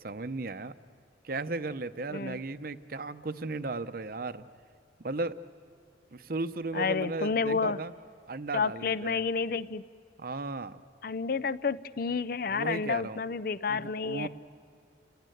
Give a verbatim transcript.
समझ नहीं आया कैसे कर लेते यार हम्म। मैगी में क्या कुछ नहीं डाल रहे यार। मतलब शुरू शुरू में तो अरे मैंने तुमने वो देखा था अंडा डाल चॉकलेट देते हैं। मैगी नहीं देखी? हाँ अंडे तक तो ठीक है यार, वही अंडा कह रहा उतना भी हूँ बेकार वो नहीं वो है।